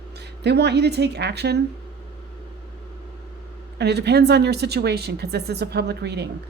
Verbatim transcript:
They want you to take action. And it depends on your situation, because this is a public reading.